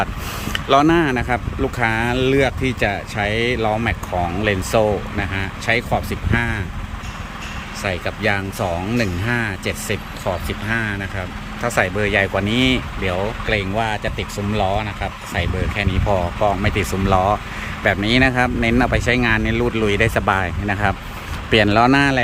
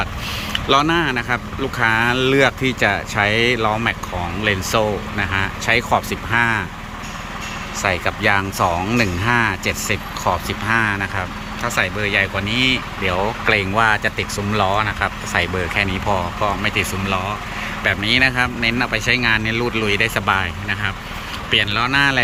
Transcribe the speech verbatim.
ล้อหน้านะครับลูกค้าเลือกที่จะใช้ล้อแม็กของเลนโซนะฮะใช้ขอบสิบห้าใส่กับยางสอง หนึ่งห้า เจ็ดสิบขอบสิบห้านะครับถ้าใส่เบอร์ใหญ่กว่านี้เดี๋ยวเกรงว่าจะติดซุ้มล้อนะครับใส่เบอร์แค่นี้พอก็ไม่ติดซุ้มล้อแบบนี้นะครับเน้นเอาไปใช้งานเน้นรูดลุยได้สบายนะครับเปลี่ยนล้อหน้า